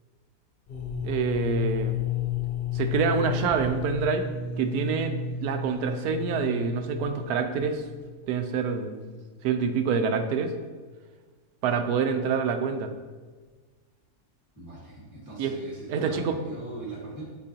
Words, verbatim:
eh, se crea una llave en un pendrive que tiene la contraseña de no sé cuántos caracteres, deben ser ciento y pico de caracteres, para poder entrar a la cuenta. Vale, entonces, y este chico...